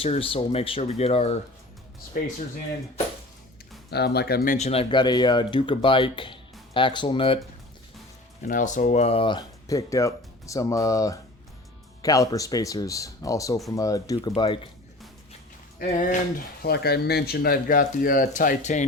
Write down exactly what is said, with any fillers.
So we'll make sure we get our spacers in. Um, like I mentioned, I've got a uh, Duca Bike axle nut, and I also uh, picked up some uh, caliper spacers, also from a Duca Bike. And like I mentioned, I've got the uh, titanium